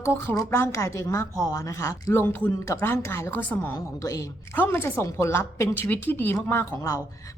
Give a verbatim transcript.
ก็เคารพร่างกายตัวเองมากพอนะคะลงทุนกับร่างกายแล้วก็สมองของตัวเองเพราะมันจะส่งผลลัพธ์เป็นชีวิตที่ดีมากๆของเรา